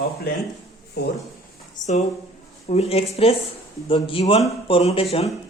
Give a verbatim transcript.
of length four. So we will express the given permutation